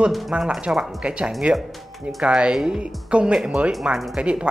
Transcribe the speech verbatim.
luôn mang lại cho bạn cái trải nghiệm, những cái công nghệ mới mà những cái điện thoại